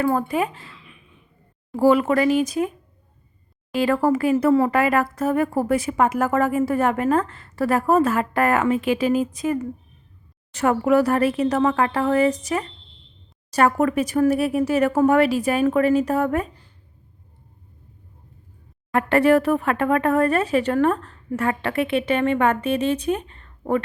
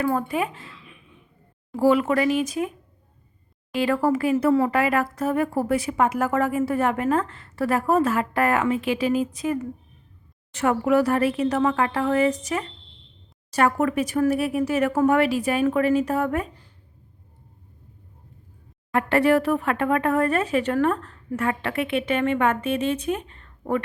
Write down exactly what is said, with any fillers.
এর মধ্যে গোল করে নিয়েছি। এরকম কিন্তু মোটাই রাখতে হবে, খুব বেশি পাতলা করা কিন্তু যাবে না। তো দেখো ধারটা আমি কেটে নিচ্ছি। সবগুলো ধারেই কিন্তু আমার কাটা হয়ে এসছে। চাকুর পিছন দিকে কিন্তু এরকমভাবে ডিজাইন করে নিতে হবে। ধারটা যেহেতু ফাটা ফাটা হয়ে যায় সেজন্য ধারটাকে কেটে আমি বাদ দিয়ে দিয়েছি। ওটা